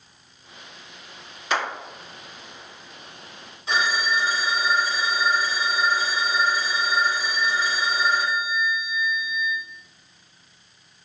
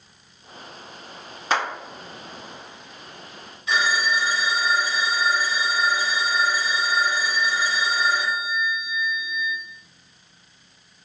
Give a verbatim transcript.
(no speech)